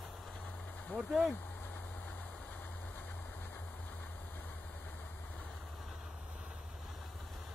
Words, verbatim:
Martin!